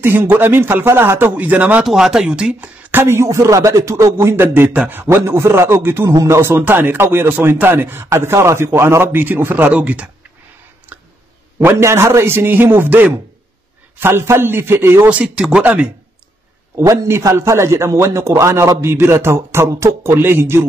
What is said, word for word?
تهين قول أمين فالفلا هاته إذا نماتوا هاتا يوتي كم يؤفر بدأت تلوجو هند الديتا وأن أفر أوجتون هم نأصون تاني أو يرصون تاني أذكار في قرآن ربي تين أفر أوجته وأن عن هالرئيسنيهم وفديمو فالفل في إيوسيت قول أمين وأن فالفلا جد أم وأن قرآن ربي برا ترتق له جرو